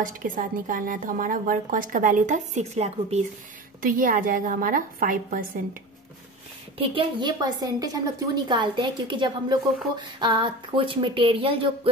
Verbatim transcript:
Cost के साथ निकालना है, तो हमारा वर्क कॉस्ट का वैल्यू था सिक्स लाख रुपीज, तो ये आ जाएगा हमारा फाइव परसेंट। ठीक है, ये परसेंटेज हम लोग क्यों निकालते हैं, क्योंकि जब हम लोगों को आ, कुछ मटेरियल जो